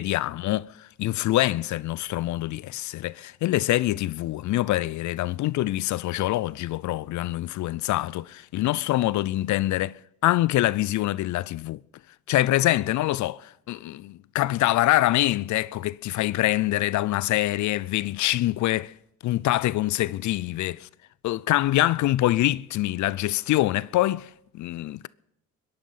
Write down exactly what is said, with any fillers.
vediamo influenza il nostro modo di essere e le serie T V, a mio parere, da un punto di vista sociologico proprio, hanno influenzato il nostro modo di intendere anche la visione della T V. C'hai presente? Non lo so, mm, capitava raramente, ecco, che ti fai prendere da una serie e vedi cinque puntate consecutive. Eh, cambia anche un po' i ritmi, la gestione, e poi mh,